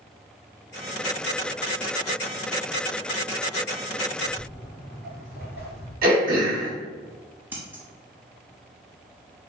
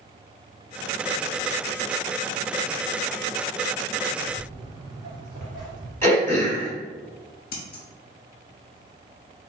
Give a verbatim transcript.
(no speech)